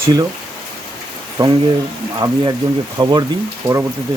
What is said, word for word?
ছিল, সঙ্গে আমি একজনকে খবর দিই, পরবর্তীতে